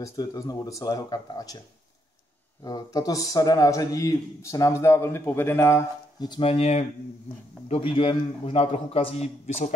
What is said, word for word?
investujete znovu do celého kartáče. Tato sada nářadí se nám zdá velmi povedená, nicméně dobrý dojem možná trochu kazí vysoká